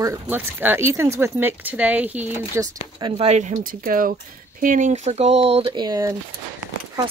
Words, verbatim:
We're, let's. Uh, Ethan's with Mick today. He just invited him to go panning for gold and